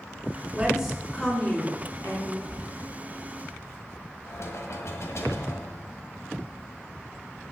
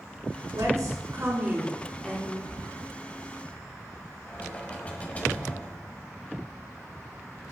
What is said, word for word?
Let's commune and